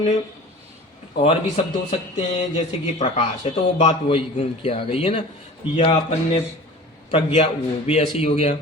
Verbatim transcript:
और भी शब्द हो सकते हैं, जैसे कि प्रकाश है तो वो बात वही घूम के आ गई है ना, या अपन ने प्रज्ञा, वो भी ऐसे ही हो गया।